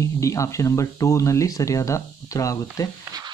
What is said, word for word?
D option number two ನಲ್ಲಿ ಸರಿಯಾದ ಉತ್ತರ ಆಗುತ್ತೆ.